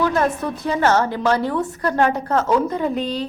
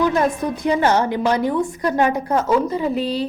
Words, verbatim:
ಪೂರ್ಣ ಸುದ್ದಿಯನ್ನ ನಿಮ್ಮ ನ್ಯೂಸ್ ಕರ್ನಾಟಕ ಒಂದರಲ್ಲಿ